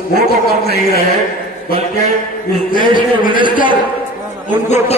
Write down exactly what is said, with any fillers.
वो तो काम नहीं है, बल्कि इस देश के मिनिस्टर उनको